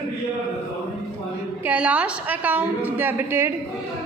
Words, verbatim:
Kailash account debited